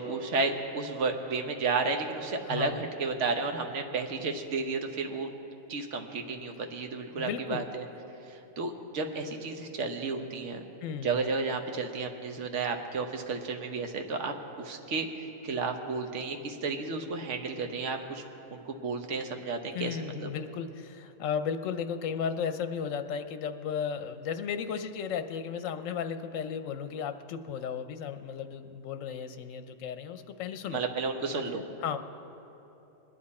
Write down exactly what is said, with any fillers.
वो शायद उस व वे में जा रहे हैं लेकिन उससे अलग हाँ। हट के बता रहे हैं और हमने पहली जज दे दिया तो फिर वो चीज़ कंप्लीट ही नहीं हो पाती। ये तो बिल्कुल आपकी बिल्कुल। बात है। तो जब ऐसी चीज़ें चल रही होती हैं, हुँ। जगह-जगह जहाँ पे चलती हैं, आपने जैसे बताया आपके ऑफ़िस कल्चर में भी ऐसा है, तो आप उसके खिलाफ बोलते हैं या किस तरीके से उसको हैंडल करते हैं? या आप कुछ उनको बोलते हैं, समझाते हैं, कैसे हुँ, मतलब? बिल्कुल। अ, बिल्कुल देखो कई बार तो ऐसा भी हो जाता है कि जब अ, जैसे मेरी कोशिश ये रहती है कि मैं सामने वाले को पहले बोलूँ कि आप चुप हो जाओ अभी साम मतलब जो बोल रहे हैं सीनियर जो कह रहे हैं उसको पहले सुनो। मतलब पहले उनको सुन लो। हाँ।